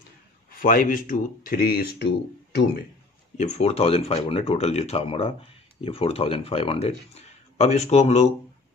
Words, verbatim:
Five is to three is to to में ये four thousand five hundred total जो था हमारा ये फोर थाउजेंड फाइव हंड्रेड। अब इसको हम लोग